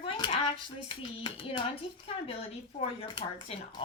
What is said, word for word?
going to actually see, you know, and take accountability for your parts in